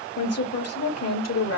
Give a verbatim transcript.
When Sir Percivale came to the